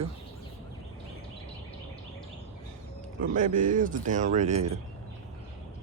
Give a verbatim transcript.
But maybe it is the damn radiator.